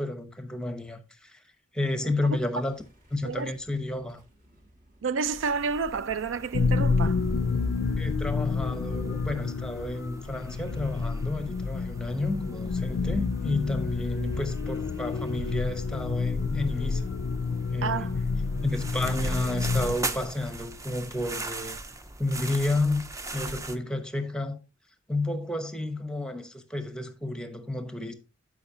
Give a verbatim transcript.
pero nunca en Rumanía. Eh, sí, pero me llama la atención también su idioma. ¿Dónde has estado en Europa? Perdona que te interrumpa. He trabajado, bueno, he estado en Francia trabajando, allí trabajé un año como docente y también pues por fa- familia he estado en, en Ibiza. Ah, En, en España he estado paseando como por eh, Hungría, eh, República Checa, un poco así como en estos países descubriendo como turista.